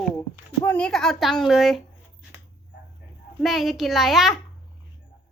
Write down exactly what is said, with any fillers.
พวกนี้ก็เอาจังเลยแม่จะกินอะไรอ่ะ